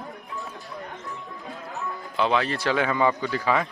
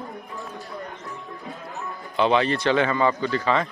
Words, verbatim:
अब आइए चले हम आपको दिखाएं